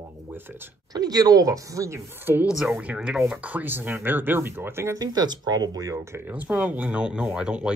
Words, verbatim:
along with it. Trying to get all the freaking folds out here and get all the creases in there. There we go. I think I think that's probably okay. That's probably no no. I don't like.